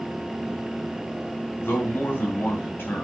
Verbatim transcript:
Though more than one can turn.